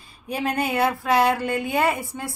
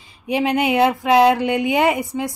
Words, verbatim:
ये मैंने air fryer ले लिया है, इसमें